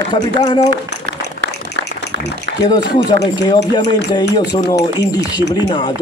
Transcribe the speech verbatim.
Capitano, chiedo scusa perché ovviamente io sono indisciplinato.